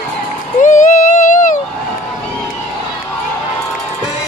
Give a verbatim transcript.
(no speech)